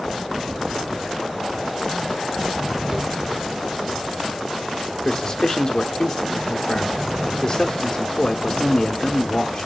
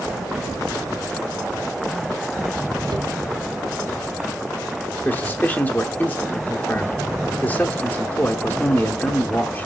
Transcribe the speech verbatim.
Her suspicions were instantly confirmed. The substance employed was only a gummy wash